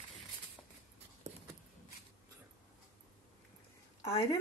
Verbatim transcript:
I didn't